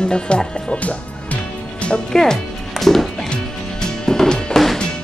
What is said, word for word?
Wonderful. Okay.